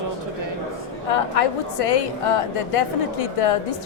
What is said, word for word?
Uh, I would say uh, that definitely the district